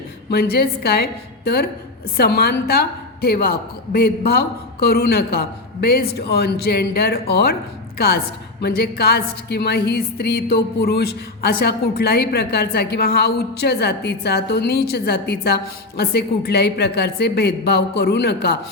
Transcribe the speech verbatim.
म्हणजेच काय तर समानता ठेवा, भेदभाव करू नका. बेस्ड ऑन जेंडर और कास्ट, म्हणजे कास्ट किंवा ही स्त्री तो पुरुष अशा कुठलाही प्रकारचा किंवा हा उच्च जातीचा तो नीच जातीचा असे कुठल्याही प्रकारचे भेदभाव करू नका.